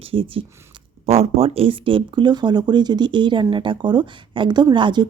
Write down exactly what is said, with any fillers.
দেখিয়েছি। পরপর এই স্টেপগুলো ফলো করে যদি এই রান্নাটা করো একদম রাজকীয়